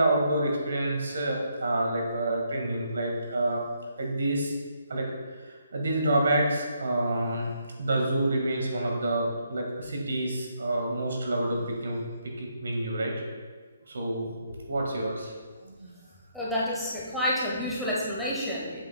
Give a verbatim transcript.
outdoor experience uh, uh, like uh, training like uh, like these like these drawbacks. Um, the zoo remains one of the like city's uh, most loved picnic, picnic venue, right? So what's yours? Oh, that is quite a beautiful explanation.